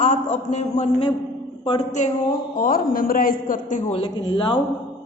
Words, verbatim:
आप अपने मन में पढ़ते हो और मेमोराइज करते हो, लेकिन लाउड